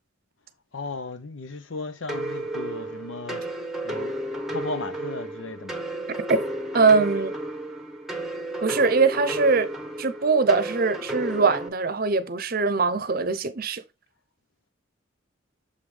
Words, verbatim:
哦，你是说像那个什么，呃，泡泡玛特之类的吗？嗯，不是，因为它是是布的，是是软的，然后也不是盲盒的形式。